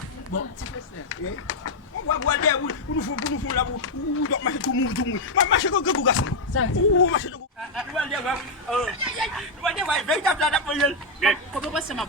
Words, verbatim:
Bon, eh, on va voir des vous nous faut nous faut là vous vous doit marcher tout monde tout monde. Marcher que que garçon. Ça. Ou marcher de. Ah, va dire va. Euh. Va dire va véritable la police. Comment passer ma